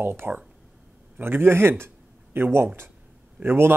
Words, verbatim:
fall apart. And I'll give you a hint. It won't. It will not.